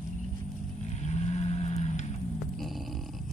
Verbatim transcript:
(no speech)